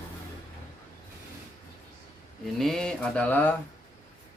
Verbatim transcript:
Ini adalah